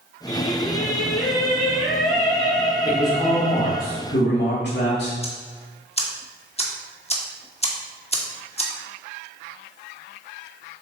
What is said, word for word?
It was Karl Marx who remarked that